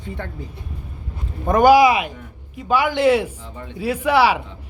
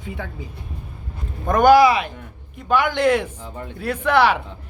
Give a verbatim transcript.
free থাকবে বড় ভাই কি বারলেস রেসার